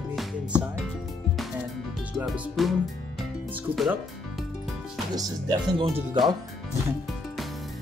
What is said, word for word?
meat inside, and you just grab a spoon and scoop it up. This is definitely going to the dog.